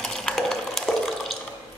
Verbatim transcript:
(no speech)